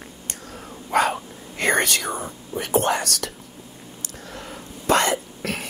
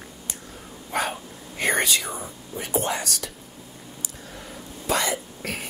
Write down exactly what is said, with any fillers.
Well, here is your request. But